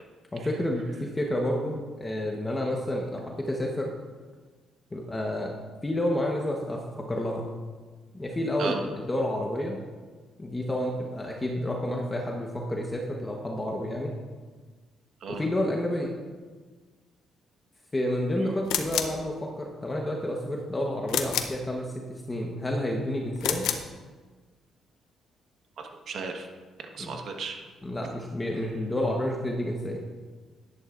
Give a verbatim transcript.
هو فكرة في فكرة برضه آه، إن أنا مثلا لو حبيت أسافر يبقى في دول معينة لازم أف- أفكر لها. يعني في الأول اه. الدول العربية، دي طبعا تبقى أكيد رقم واحد في أي حد بيفكر يسافر لو حد عربي يعني. وفي اه. دول أجنبية. في من ضمن مم. خططي بقى وأنا بفكر، طب أنا دلوقتي لو سافرت دولة عربية قعدت فيها خمس ست سنين، هل هيدوني جنسية؟ مش عارف يعني، بس ما اعتقدش. لا، مش بي... مش الدول العربية مش بتدي جنسية.